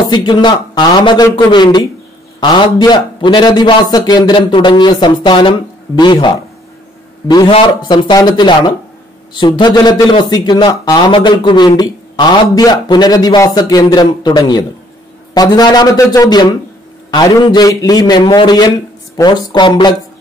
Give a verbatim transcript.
വസിക്കുന്ന ആമകൾക്കു വേണ്ടി ആദ്യ പുനരധിവാസ കേന്ദ്രം തുടങ്ങിയ സംസ്ഥാനം ബീഹാർ. ബീഹാർ സംസ്ഥാനത്തിലാണ് ശുദ്ധജലത്തിൽ വസിക്കുന്ന ആമകൾക്കു വേണ്ടി ആദ്യ പുനരധിവാസ കേന്ദ്രം തുടങ്ങിയത്. പതിനാലാമത്തെ ചോദ്യം, Arun Jaitley memorial sports complex